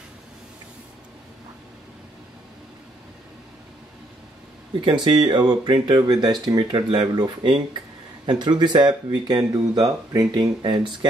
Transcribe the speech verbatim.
We can see our printer with the estimated level of ink, and through this app we can do the printing and scanning.